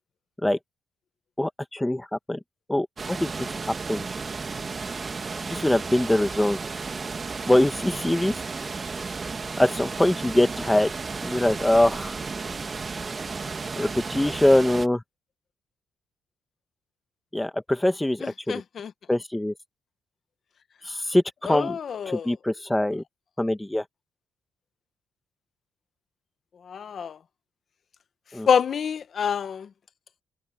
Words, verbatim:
Like, what actually happened? Oh, what if this happened? This would have been the result. But you see, series, at some point you get tired. You're like, oh, repetition. Oh. Yeah, I prefer series actually. Prefer series. Sitcom, to be Oh, precise. Comedy, yeah. wow. Mm. For me, um,